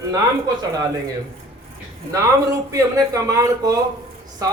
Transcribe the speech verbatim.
नाम को चढ़ा लेंगे हम। नाम रूप की हमने कमान को